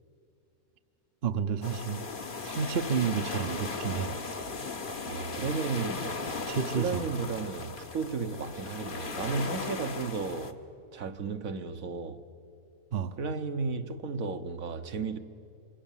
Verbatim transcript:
아 근데 사실 상체 근육이 잘 안 붙긴 해요. 저는 체지에서. 신랑님보다는 축구 쪽에서 맞긴 하는데 나는 상체가 좀 더 잘 붙는 편이어서 아, 클라이밍이 조금 더 뭔가 재미